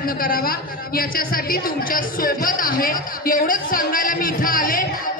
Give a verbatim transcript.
करावा याच्यासाठी तुमच्या सोबत आहे एवढंच सांगायला मी इथं आले।